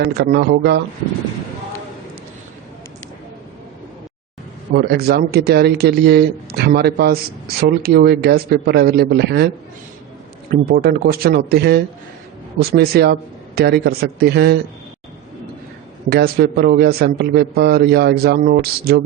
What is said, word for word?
करना होगा और एग्ज़ाम की तैयारी के लिए हमारे पास सोल्व किए हुए गैस पेपर अवेलेबल हैं। इम्पोर्टेंट क्वेश्चन होते हैं, उसमें से आप तैयारी कर सकते हैं। गैस पेपर हो गया, सैम्पल पेपर या एग्ज़ाम नोट्स, जो